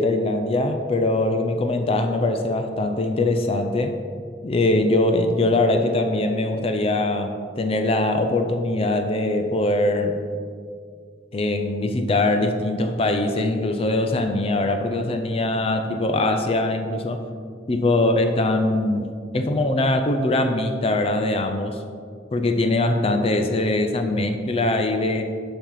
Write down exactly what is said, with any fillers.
Tailandia, pero lo que me comentabas me parece bastante interesante. Eh, yo, yo la verdad que también me gustaría tener la oportunidad de poder eh, visitar distintos países, incluso de Oceanía, ¿verdad? Porque Oceanía, tipo Asia, incluso, tipo, están, es como una cultura mixta, ¿verdad? De ambos, porque tiene bastante ese, esa mezcla ahí de